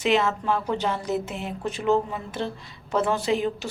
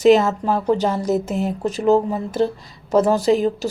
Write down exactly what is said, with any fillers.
से आत्मा को जान लेते हैं। कुछ लोग मंत्र पदों से युक्त